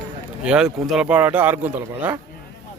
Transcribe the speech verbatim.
ఏది కుంతలపాడ అంటే ఆరు కుంతలపాడ